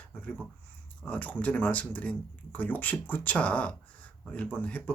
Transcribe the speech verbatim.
그리고 조금 전에 말씀드린 그 육십구 차 일본 해법